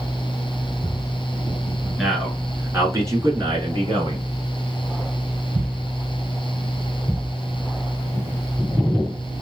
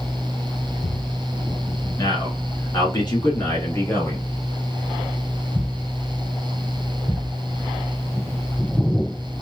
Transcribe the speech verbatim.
Now, I'll bid you good night and be going.